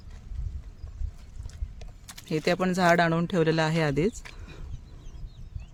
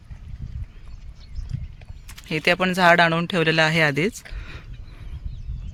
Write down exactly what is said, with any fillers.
हे ते आपण झाड आणून ठेवलेलं आहे आधीच.